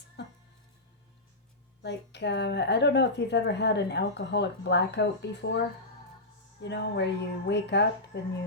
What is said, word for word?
Like, uh, I don't know if you've ever had an alcoholic blackout before, you know, where you wake up and you